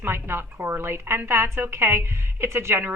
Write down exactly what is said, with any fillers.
might not correlate, and that's okay. It's a general